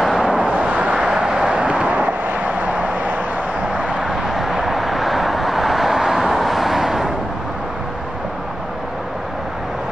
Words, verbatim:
(no speech)